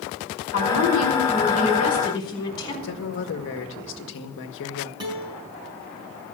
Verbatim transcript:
I'll warn you, you will be arrested if you attempt. Several other rarities detained my curiosity.